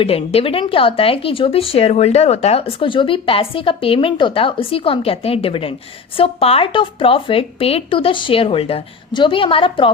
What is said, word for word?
Dividend dividend क्या होता है कि जो भी शेयर होल्डर होता है उसको जो भी पैसे का पेमेंट होता है उसी को हम कहते हैं dividend. So part of profit paid to the share holder, जो भी हमारा